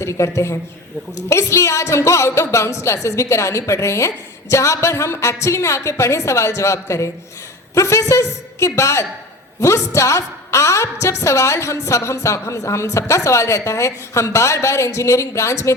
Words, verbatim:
करते हैं। इसलिए आज हमको आउट ऑफ बाउंड्स क्लासेस भी करानी पड़ रही हैं, जहां पर हम एक्चुअली में आके पढ़े, सवाल जवाब करें। प्रोफेसर्स के बाद वो स्टाफ, आप जब सवाल हम सब हम हम हम सबका सवाल रहता है, हम बार बार इंजीनियरिंग ब्रांच में